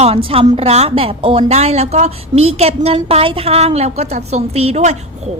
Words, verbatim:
ก่อนชำระแบบโอนได้แล้วก็มีเก็บเงินปลายทางแล้วก็จัดส่งฟรีด้วยโห